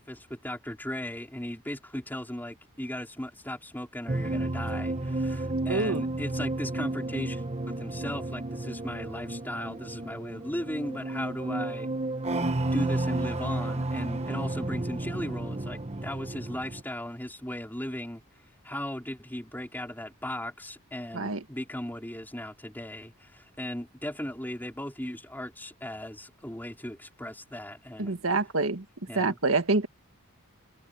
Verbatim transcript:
with Doctor Dre, and he basically tells him like, you gotta sm stop smoking or you're gonna die. And it's like this confrontation with himself, like, this is my lifestyle, this is my way of living, but how do I do this and live on? And it also brings in Jelly Roll. It's like, that was his lifestyle and his way of living. How did he break out of that box and right. become what he is now today? And definitely they both used arts as a way to express that. And, exactly, exactly. Yeah. I think